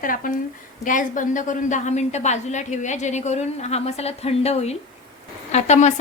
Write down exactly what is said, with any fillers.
तर आपण गॅस बंद करून दहा मिनिटं बाजूला ठेवूया जेणेकरून हा मसाला थंड होईल. आता मसाला